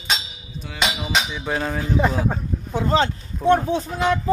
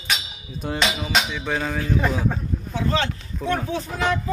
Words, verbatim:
Ito na yung pinakamatibay namin yung buwan. Forman! Paul, boss mo na!